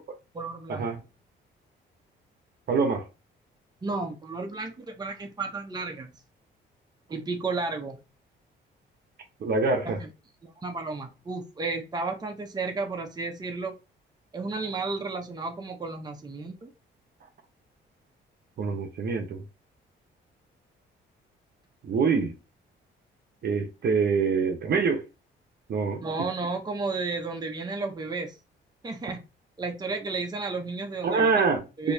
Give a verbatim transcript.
color blanco. Ajá. Paloma. No, color blanco, te acuerdas que es patas largas y pico largo. Lagarta. Una paloma. Uf, eh, está bastante cerca, por así decirlo. Es un animal relacionado como con los nacimientos. Con los nacimientos. Uy. Este. Camello. No. No, no, como de donde vienen los bebés. La historia que le dicen a los niños de donde ah, vienen los